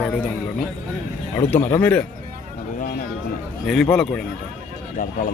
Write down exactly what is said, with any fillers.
అడుగుదాం అడుగుతున్నారా మీరే? నేను పాల కూడా